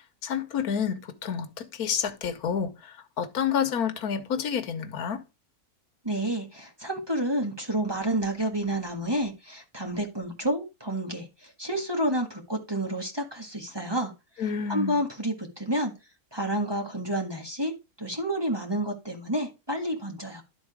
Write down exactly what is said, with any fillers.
산불은 보통 어떻게 시작되고 어떤 과정을 통해 퍼지게 되는 거야? 네, 산불은 주로 마른 낙엽이나 나무에 담배꽁초, 번개, 실수로 난 불꽃 등으로 시작할 수 있어요. 음, 한번 불이 붙으면 바람과 건조한 날씨, 또 식물이 많은 것 때문에 빨리 번져요.